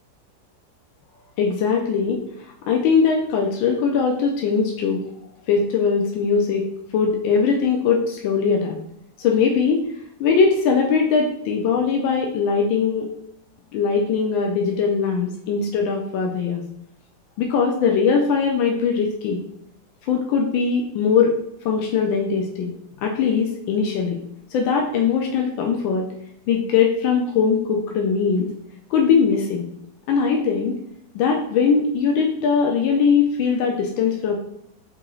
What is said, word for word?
Exactly. I think that culture could also change too. Festivals, music, food, everything could slowly adapt. So maybe we did celebrate that Diwali by lighting, lightning uh, digital lamps instead of uh, theirs. Because the real fire might be risky. Food could be more functional than tasty, at least initially. So that emotional comfort we get from home cooked meals could be missing. And I think that when you did uh, really feel that distance from